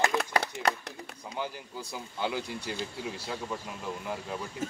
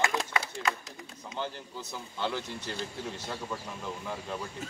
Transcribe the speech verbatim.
ఆలోచించే వ్యక్తులు, సమాజం కోసం ఆలోచించే వ్యక్తులు విశాఖపట్నంలో ఉన్నారు కాబట్టి